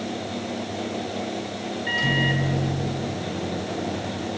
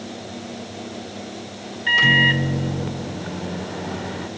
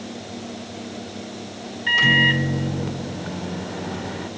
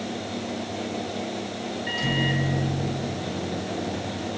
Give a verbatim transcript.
(no speech)